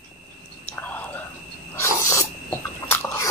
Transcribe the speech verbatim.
(no speech)